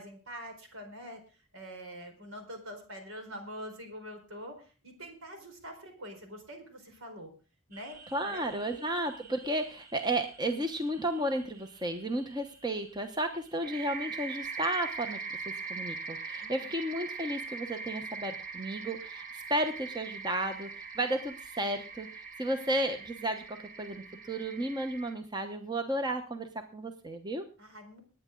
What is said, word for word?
empática, né? É, com não tantas pedras na mão assim como eu tô, e tentar ajustar a frequência. Gostei do que você falou, né? Claro, exato, porque é, é, existe muito amor entre vocês e muito respeito. É só a questão de realmente ajustar a forma que vocês se comunicam. Eu fiquei muito feliz que você tenha se aberto comigo. Espero ter te ajudado. Vai dar tudo certo. Se você precisar de qualquer coisa no futuro, me mande uma mensagem. Eu vou adorar conversar com você, viu? Ah,